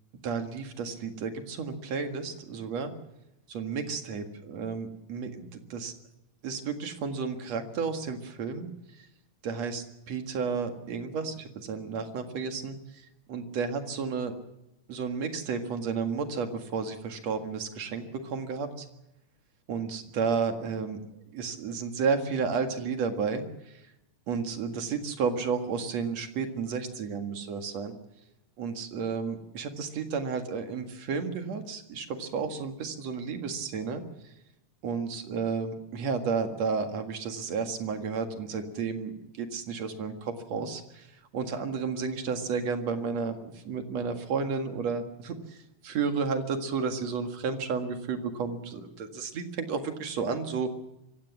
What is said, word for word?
Da lief das Lied. Da gibt's so 'ne Playlist sogar, so 'n Mixtape. Ähm, mi d das ist wirklich von so 'nem Charakter aus dem Film, der heißt Peter irgendwas, ich habe jetzt seinen Nachnamen vergessen. Und der hat so 'ne so 'n Mixtape von seiner Mutter, bevor sie verstorben ist, geschenkt bekommen gehabt. Und da, ähm, ist sind sehr viele alte Lieder bei. Und, äh, das Lied ist, glaube ich, auch aus den späten Sechzigern müsste das sein. Und, ähm, ich habe das Lied dann halt, äh, im Film gehört. Ich glaube, es war auch so 'n bisschen so 'ne Liebesszene. Und, ähm, ja, da da habe ich das das erste Mal gehört und seitdem geht's nicht aus meinem Kopf raus. Unter anderem singe ich das sehr gern bei meiner f mit meiner Freundin oder führe halt dazu, dass sie so 'n Fremdschamgefühl bekommt. D das Lied fängt auch wirklich so an, so